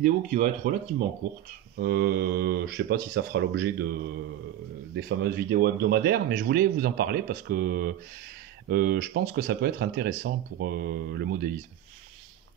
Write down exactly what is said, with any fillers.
Vidéo qui va être relativement courte. Euh, je ne sais pas si ça fera l'objet de, des fameuses vidéos hebdomadaires, mais je voulais vous en parler parce que euh, je pense que ça peut être intéressant pour euh, le modélisme.